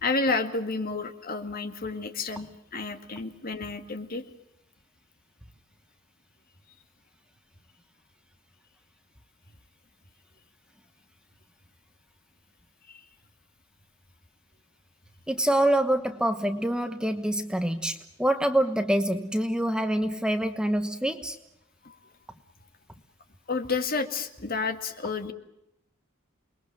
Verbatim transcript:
I will have to be more uh, mindful next time I attempt when I attempt it. It's all about the perfect. Do not get discouraged. What about the dessert? Do you have any favorite kind of sweets? Oh, desserts. That's a